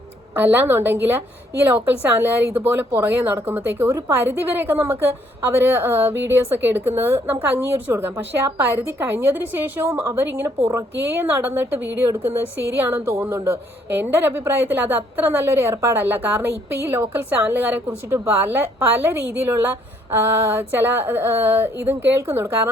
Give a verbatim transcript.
അല്ലാന്നുണ്ടെങ്കിൽ ഈ ലോക്കൽ ചാനലുകാർ ഇതുപോലെ പുറകെ നടക്കുമ്പോഴത്തേക്ക് ഒരു പരിധി വരെയൊക്കെ നമുക്ക് അവർ വീഡിയോസ് ഒക്കെ എടുക്കുന്നത് നമുക്ക് അംഗീകരിച്ചു കൊടുക്കാം. പക്ഷെ ആ പരിധി കഴിഞ്ഞതിന് ശേഷവും അവരിങ്ങനെ പുറകെ നടന്നിട്ട് വീഡിയോ എടുക്കുന്നത് ശരിയാണെന്ന് തോന്നുന്നുണ്ട്. എൻ്റെ ഒരു അഭിപ്രായത്തിൽ അത് അത്ര നല്ലൊരു ഏർപ്പാടല്ല. കാരണം ഇപ്പം ഈ ലോക്കൽ ചാനലുകാരെ കുറിച്ചിട്ട് പല പല രീതിയിലുള്ള ചില ഇതും കേൾക്കുന്നുണ്ട്. കാരണം